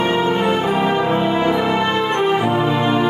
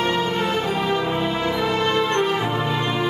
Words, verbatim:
(no speech)